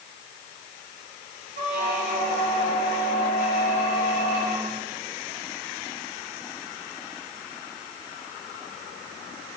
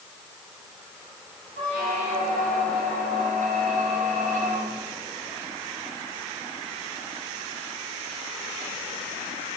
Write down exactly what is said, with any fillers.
(no speech)